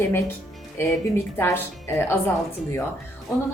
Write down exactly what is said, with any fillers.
yemek e, bir miktar e, azaltılıyor. Onun